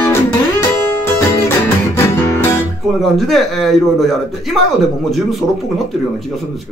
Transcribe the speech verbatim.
こんな感じで、えー、いろいろやれて、今のでももう十分ソロっぽくなってるような気がするんですけど